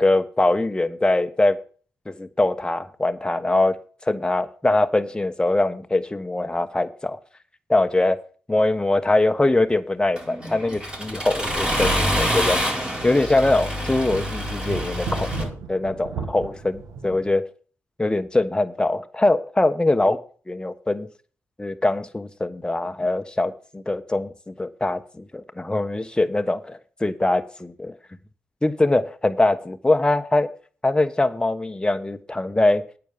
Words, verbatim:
个保育员在在就是逗它玩它，然后趁它让它分心的时候，让我们可以去摸它拍照。但我觉得摸一摸它又会有点不耐烦，它那个鸡吼的声音，我觉得有点像那种侏罗纪世界里面的恐龙的那种吼声，所以我觉得有点震撼到。它有它有那个老虎园有分，就是刚出生的啊，还有小只的、中只的、大只的，然后我们选那种最大只的，就真的很大只。不过它它它会像猫咪一样，就是躺在